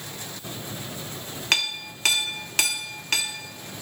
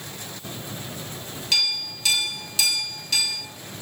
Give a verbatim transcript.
(no speech)